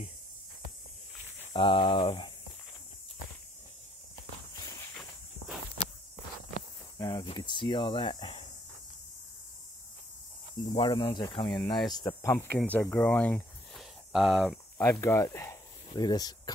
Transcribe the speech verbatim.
Uh, I don't know if you could see all that. The watermelons are coming in nice. The pumpkins are growing. Uh, I've got, look at this.